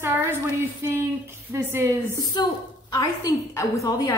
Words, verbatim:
Stars, what do you think this is? So I think with all the